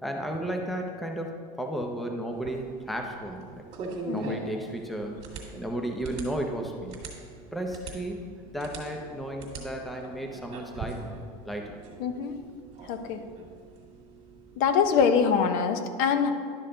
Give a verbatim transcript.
And I would like that kind of power where nobody taps phone, like Clicking nobody pen. takes picture, nobody even know it was me. But I sleep that night knowing that I made someone's life lighter. Mm-hmm. Okay. That is very honest. And